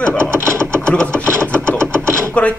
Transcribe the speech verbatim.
やからな。古ヶ坂市ずっとここから